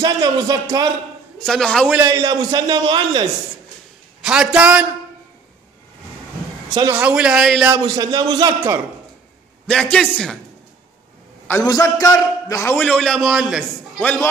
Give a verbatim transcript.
مثنى مذكر سنحولها إلى مثنى مؤنث. هاتان سنحولها إلى مثنى مذكر، نعكسها، المذكر نحوله إلى مؤنث والمؤنث